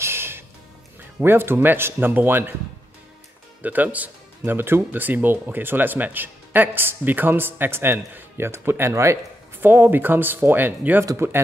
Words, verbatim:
We have to match number one, the terms, number two, the symbol. Okay, so let's match. X becomes xn, you have to put n, right? four becomes four n, you have to put n